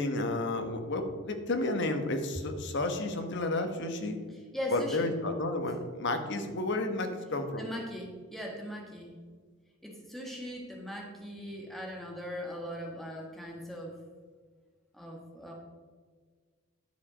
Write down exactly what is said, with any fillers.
Uh, well, tell me a name. It's Sushi, something like that. Sushi. Yeah, but sushi. There is another one. Makis. Well, where did makis come from? Temaki. Yeah, temaki. It's sushi, temaki. I don't know. There are a lot of uh, kinds of of uh,